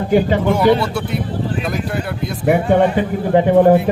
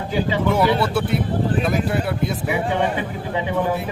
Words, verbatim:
চেষ্টা করছে অনবদ্য টিম কালেক্টর এটা বিএসপি ব্যাট চালাচ্ছেন কিন্তু ব্যাটে বলা হচ্ছে